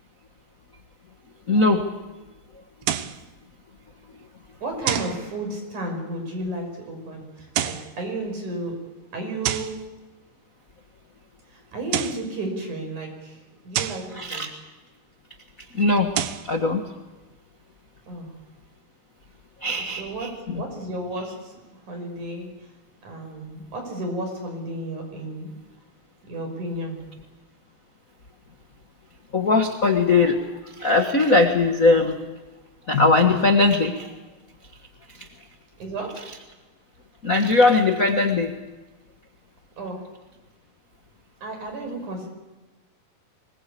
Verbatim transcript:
No. What kind of food stand would you like to open? Like, are you into are you are you into catering? Like, do you like cooking? No, I don't. Oh, so what what is your worst holiday? Um, what is the worst holiday in your in your opinion? Worst holiday, I feel like is um our Independence Day, Is what? Nigerian Independence Day. Oh, I, I don't even consider